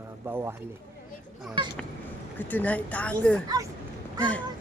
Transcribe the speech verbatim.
bawah ni. Uh, kita naik tangga.